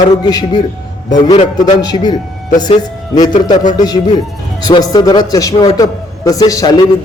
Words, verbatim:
आरोग्य शिबिर, भव्य रक्तदान शिबिर तसेच नेत्र तपासणी शिबिर, स्वस्त दरात चष्मे वाटप तसेच शालेय